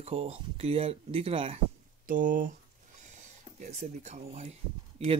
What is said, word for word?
देखो क्लियर दिख रहा है, तो कैसे दिखाऊं भाई, ये